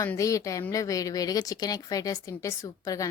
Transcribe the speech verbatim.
ఉంది. ఈ టైంలో వేడి వేడిగా చికెన్ ఎగ్ ఫ్రైడ్ రైస్ తింటే సూపర్గా